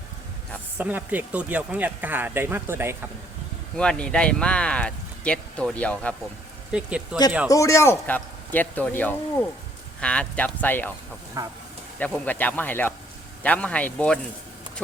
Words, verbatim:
ครับสำหรับเลขตัวเดียวของแอดกาได้มากตัวใดครับงวดนี้ได้มาเจ็ดตัวเดียวครับผมเลขเจ็ดตัวเดียวตัวเดียวครับเจ็ดตัวเดียวหาจับใส่เอาครับครับแต่ผมก็จับมาให้แล้วจับมาให้บน